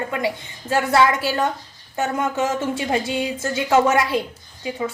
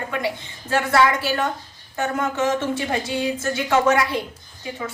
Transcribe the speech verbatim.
पण नाही. जर जाड केलं तर मग तुमची भजीचं जे कवर आहे ते थोडं